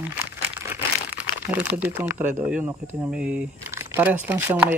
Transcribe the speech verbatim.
Meron sa ditong thread. O yun, o, kita nyo may parehas lang siyang may